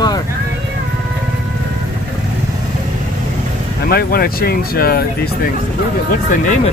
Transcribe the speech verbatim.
I might want to change uh, these things. What's the name of